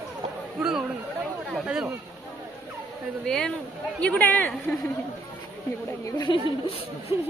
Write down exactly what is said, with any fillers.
விடுங்க விடுங்க அது அதுக்கு வேணும். இங்க கூட இங்க கூட இங்க